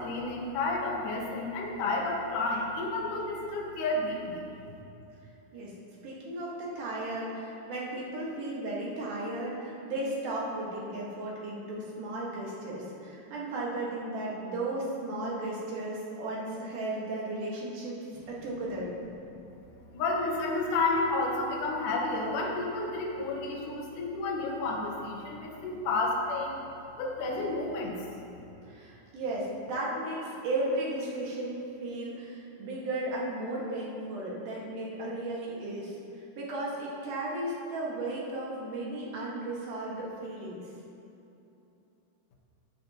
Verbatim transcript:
feeling, tired of guessing, and tired of trying, even though they still care deeply. Yes, speaking of the tired, when people feel very tired, they stop putting effort into small gestures and forgetting that those small gestures once held the relationships uh, together. While misunderstanding also become heavier when people bring old issues into a new conversation, mixing past pain with present moments. Yes, that makes every discussion feel bigger and more painful than it really is because it carries the weight of many unresolved feelings.